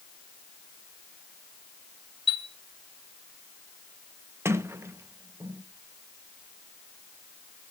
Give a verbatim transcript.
(no speech)